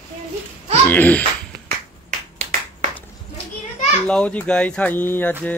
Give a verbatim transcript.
ਲਓ ਜੀ ਗਾਇਸ, ਅਸੀਂ ਅੱਜ